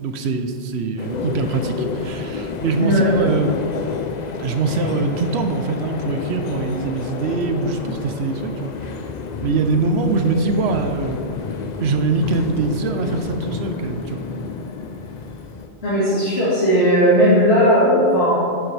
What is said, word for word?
Donc c'est hyper pratique. Et je m'en sers, euh, je m'en sers euh, tout le temps en fait, hein, pour écrire, pour réaliser mes idées, ou juste pour tester des trucs. Tu vois. Mais il y a des moments où je me dis, moi, euh, j'aurais mis quand même des heures à faire ça tout seul quand même. Tu vois. Non mais c'est sûr, c'est euh, même là, enfin,